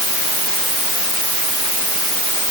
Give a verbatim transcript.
(no speech)